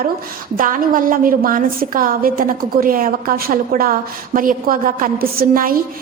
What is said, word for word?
దానివల్ల మీరు మానసిక ఆవేదనకు గురి అయ్యే అవకాశాలు కూడా మరి ఎక్కువగా కనిపిస్తున్నాయి.